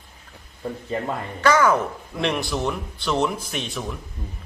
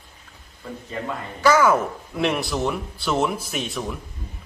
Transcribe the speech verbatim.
คนเขียนว่าให้เก้าหนึ่งศูนย์ศูนย์สี่ศูนย์